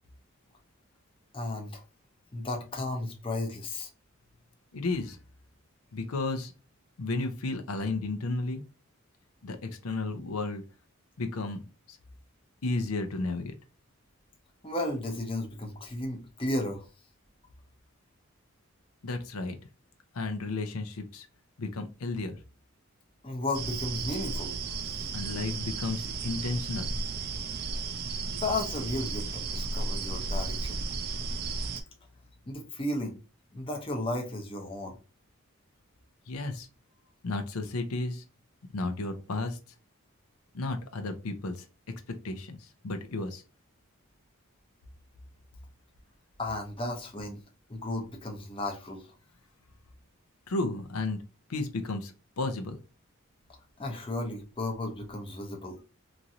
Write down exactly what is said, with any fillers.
And that calm is priceless. It is because when you feel aligned internally, the external world becomes easier to navigate. Well, decisions become clean, clearer. That's right. And relationships become healthier And work becomes meaningful. and life becomes intentional. That's the real gift of discovering your direction. The feeling that your life is your own. Yes, not society's, not your past, not other people's expectations, but yours. And that's when growth becomes natural. True, and peace becomes possible. And surely purpose becomes visible.